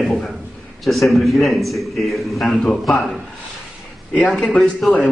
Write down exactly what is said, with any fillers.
C'è sempre Firenze che intanto appare, e anche questo è